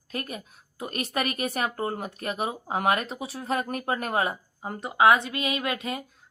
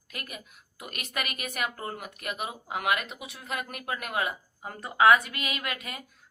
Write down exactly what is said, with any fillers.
ठीक है। तो इस तरीके से आप ट्रोल मत किया करो, हमारे तो कुछ भी फर्क नहीं पड़ने वाला, हम तो आज भी यहीं बैठे हैं,